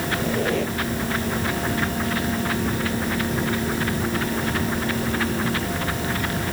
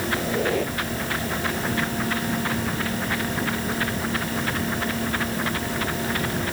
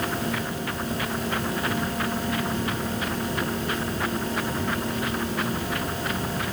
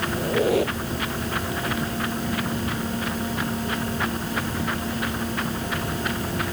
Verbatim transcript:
(no speech)